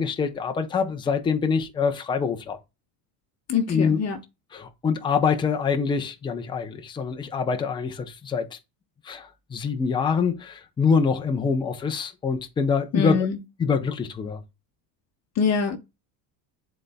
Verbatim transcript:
gestellt gearbeitet habe. Seitdem bin ich, äh, Freiberufler. Okay, Hm, ja. und arbeite eigentlich ja, nicht eigentlich, sondern ich arbeite eigentlich seit seit sieben Jahren nur noch im Homeoffice und bin da über Mhm. überglücklich drüber. Ja.